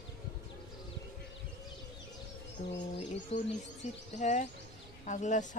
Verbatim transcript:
तो ये तो निश्चित है अगला